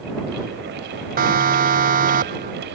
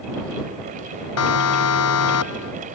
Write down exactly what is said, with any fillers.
(no speech)